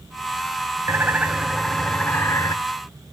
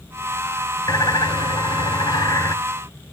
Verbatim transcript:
(no speech)